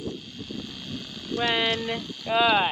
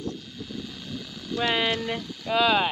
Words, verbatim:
when, good.